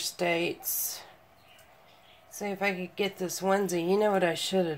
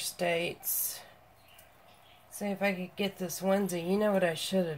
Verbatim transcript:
States. See if I could get this onesie. You know what I should have